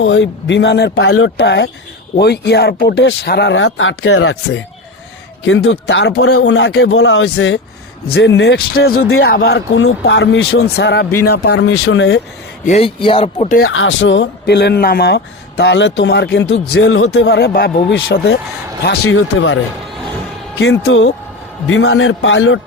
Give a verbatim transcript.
ওই বিমানের পাইলটটায় ওই এয়ারপোর্টে সারা রাত আটকে রাখছে, কিন্তু তারপরে ওনাকে বলা হয়েছে যে নেক্সটে যদি আবার কোনো পারমিশন ছাড়া বিনা পারমিশনে এই এয়ারপোর্টে আসো, প্লেন নামাও, তাহলে তোমার কিন্তু জেল হতে পারে বা ভবিষ্যতে ফাঁসি হতে পারে। কিন্তু বিমানের পাইলট